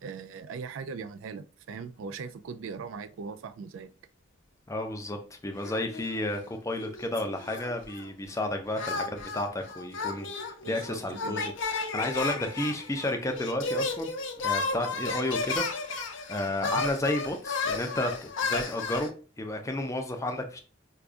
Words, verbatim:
آه، اي حاجه بيعملها لك، فاهم؟ هو شايف الكود بيقراه معاك وهو فاهمه زيك. اه بالظبط، بيبقى زي في كوبايلوت كده ولا حاجة بي بيساعدك بقى في الحاجات بتاعتك، ويكون ليه اكسس على البروجكت. انا عايز اقول لك ده في في شركات دلوقتي اصلا آه، بتاعت اي اي وكده، آه، عاملة زي بوتس ان انت زي تأجره، يبقى كأنه موظف عندك في